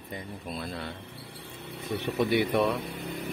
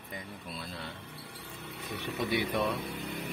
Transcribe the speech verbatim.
Kaya nyo kung ano. Susuko dito.